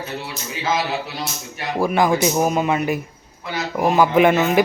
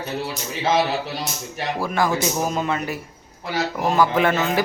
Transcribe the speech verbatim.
పూర్ణాహుతి హోమం అండి. ఓ మబ్బుల నుండి